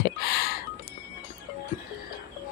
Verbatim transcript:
সাথে।